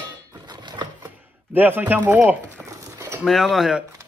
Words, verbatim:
Det som kan vara med den här